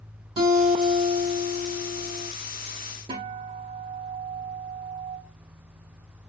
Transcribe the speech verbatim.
(no speech)